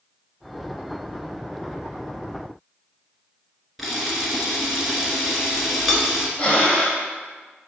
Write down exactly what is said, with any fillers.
(no speech)